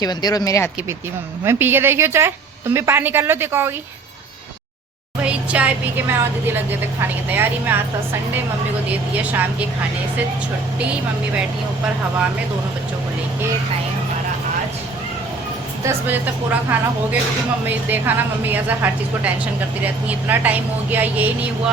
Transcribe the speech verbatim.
बनती है, रोज मेरे हाथ की पीती है मम्मी। मैं पी के देखियो चाय, तुम भी पानी कर लो तो कहोगी। भाई चाय पी के मैं और दीदी लग गए थे खाने की तैयारी में। आज था संडे, मम्मी को दे दी है शाम के खाने से छुट्टी। मम्मी बैठी है ऊपर हवा में दोनों बच्चों को लेके। टाइम हमारा आज दस बजे तक पूरा खाना हो गया, क्योंकि मम्मी देखा ना, मम्मी ऐसा हर चीज़ को टेंशन करती रहती है, इतना टाइम हो गया, यही नहीं हुआ,